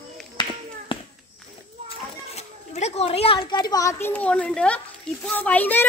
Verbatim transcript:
ഇവിടെ കുറെ ആൾക്കാർ വാക്കിങ് പോകുന്നുണ്ട്. ഇപ്പൊ വൈകുന്നേരം